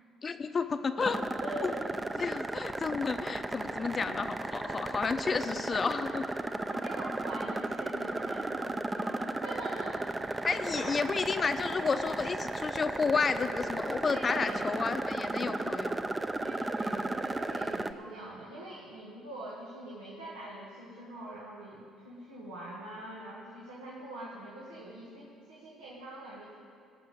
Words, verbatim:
这样这样的怎么怎么讲呢？好好好，好像确实是哦。哎，也也不一定嘛。就如果说一起出去户外这个什么，或者打打球啊什么，也能有朋友。因为你如果就是你没在打游戏之后，然后你出去玩啊，然后出去散散步啊，什么都是有益身身心健康的。你